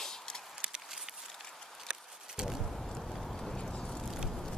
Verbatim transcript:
(no speech)